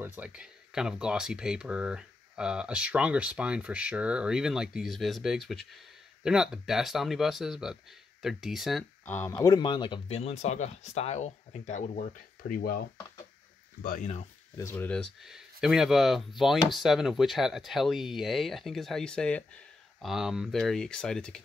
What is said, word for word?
where it's like kind of glossy paper, uh, a stronger spine for sure, or even like these Visbigs, which they're not the best omnibuses, but they're decent. Um, I wouldn't mind like a Vinland Saga style. I think that would work pretty well, but you know, it is what it is. Then we have a volume seven of Witch Hat Atelier, I think is how you say it. Um, very excited to